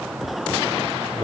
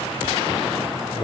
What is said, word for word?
(no speech)